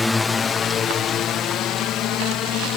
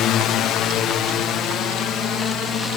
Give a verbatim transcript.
(no speech)